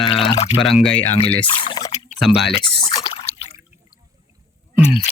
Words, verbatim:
Barangay Angeles, Zambales.